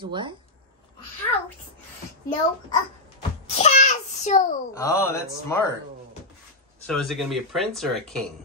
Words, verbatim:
What? A house. No, a castle. Oh, that's smart. So is it going to be a prince or a king?